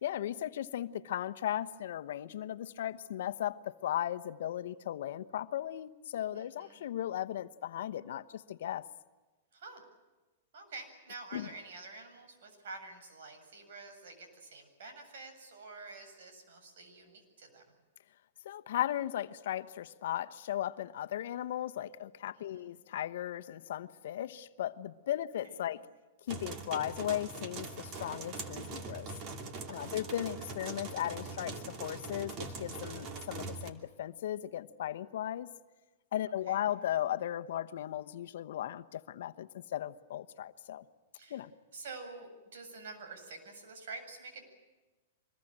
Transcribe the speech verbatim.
Yeah, researchers think the contrast and arrangement of the stripes mess up the fly's ability to land properly. So there's actually Hmm. real evidence behind it, not just a guess. Huh. Okay. Now, are there any other animals with patterns like zebras that get the same benefits, or is this mostly unique to them? So patterns like stripes or spots show up in other animals like Hmm. okapis, tigers, and some fish, but the benefits Okay. like keeping flies away seems the strongest in zebras. Now, there've been experiments adding stripes to horses, which gives them some of the same defenses against biting flies. And in the Okay. wild, though, other large mammals usually rely on different methods instead of bold stripes. So, you know. So, does the number or thickness of the stripes make it?